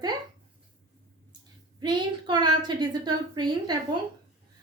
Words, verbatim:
print করা আছে, digital print এবং